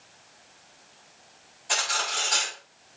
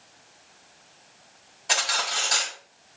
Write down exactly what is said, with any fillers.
(no speech)